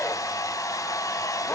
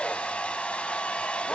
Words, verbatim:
(no speech)